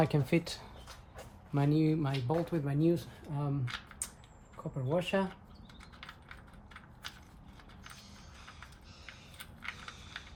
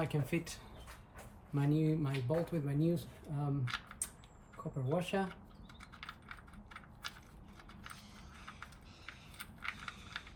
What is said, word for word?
I can fit my new my bolt with my new um, copper washer.